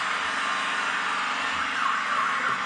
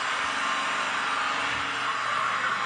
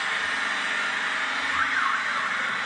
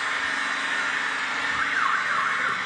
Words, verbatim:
(no speech)